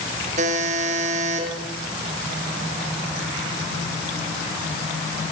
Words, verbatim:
(no speech)